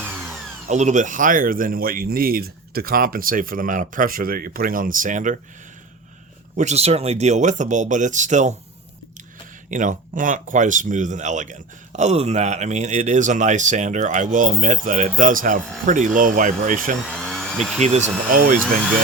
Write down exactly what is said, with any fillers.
a little bit higher than what you need to compensate for the amount of pressure that you're putting on the sander, which is certainly deal withable, but it's still, you know, not quite as smooth and elegant. Other than that, I mean, it is a nice sander. I will admit that it does have pretty low vibration. Makita's have always been good.